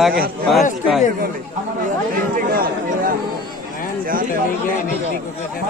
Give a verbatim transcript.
आगे पाँच